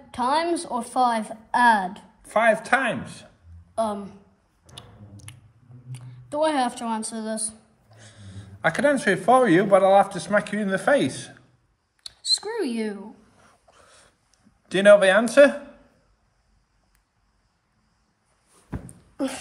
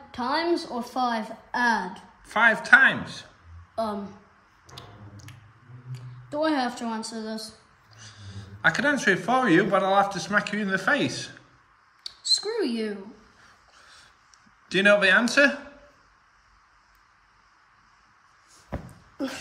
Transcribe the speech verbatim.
times or five add? Five times. Um, do I have to answer this? I could answer it for you, but I'll have to smack you in the face. Screw you. Do you know the answer?